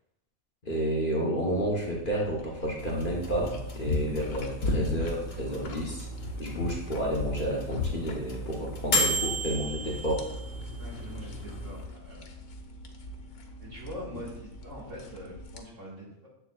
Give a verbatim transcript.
Et au, au moment où je vais perdre, ou parfois je perds même pas, et vers treize heures, treize heures dix, je bouge pour aller manger à la cantine et pour prendre le cours tellement j'étais fort. Ouais, tellement j'étais fort. Et tu vois, moi, en fait, quand tu parlais de